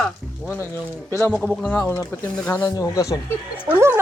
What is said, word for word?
Wala yung pila mo kabuk na nga o na pati yung naghanan yung hugason.